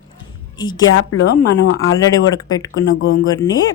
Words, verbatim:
ఈ గ్యాప్లో మనం ఆల్రెడీ ఉడకపెట్టుకున్న గోంగూరని